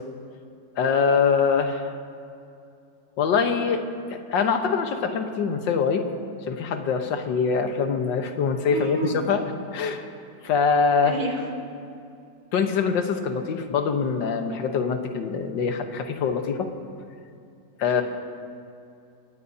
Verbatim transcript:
آآ والله أنا أعتقد أنا شُفت أفلام كتير رومانسية قريب، عشان في حد رشّح لي أفلام رومانسية فبقيت أشوفها. ف twenty seven Dresses كان لطيف برضه من من الحاجات الromantic اللي هي خ خفيفة ولطيفة. آآ